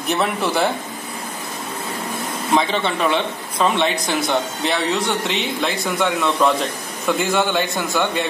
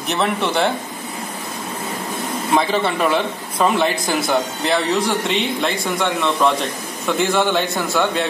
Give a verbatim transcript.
given to the microcontroller from light sensor. We have used three light sensor in our project. So these are the light sensor we have